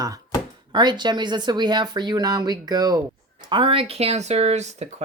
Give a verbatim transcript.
All right, Gemmies, that's what we have for you, and on we go. All right, Cancers, the question